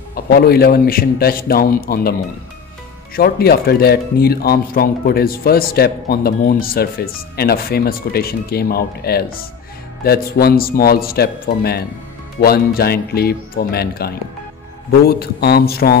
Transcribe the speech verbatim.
Apollo eleven mission touched down on the moon. Shortly after that, Neil Armstrong put his first step on the moon's surface, and a famous quotation came out as, "That's one small step for man, one giant leap for mankind." Both Armstrong